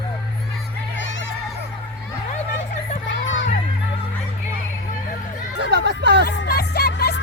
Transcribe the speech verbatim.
Paspas!